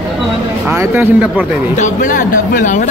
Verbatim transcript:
Ah, ito na si Daporte ni. Double ah, double ah.